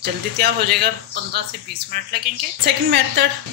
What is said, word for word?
जल्दी तैयार हो जाएगा, पंद्रह से बीस मिनट लगेंगे। Second method